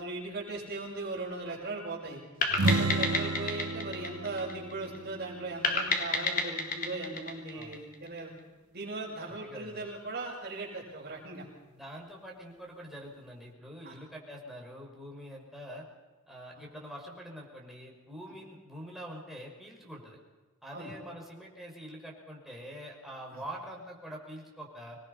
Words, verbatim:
ఇల్లు కట్టేస్తే ఉంది ఓ రెండు వందల ఎకరాలు పోతాయి. అంటే మరి ఎంత దిగుబడి వస్తుందో, దాంట్లో ఎంతమంది ఆదాయం పెరుగుతుందో, ఎంతమంది దీనివల్ల ధరల పెరుగుదల కూడా అరిగట్టచ్చు ఒక రకంగా. దాంతో పాటు ఇంకోటి కూడా జరుగుతుందండి. ఇప్పుడు ఇల్లు కట్టేస్తున్నారు, భూమి అంతా ఎప్పుడన్నా వర్షం పడింది అనుకోండి, భూమి భూమిలా ఉంటే పీల్చుకుంటది. అదే మనం సిమెంట్ వేసి ఇల్లు కట్టుకుంటే ఆ వాటర్ అంతా కూడా పీల్చుకోక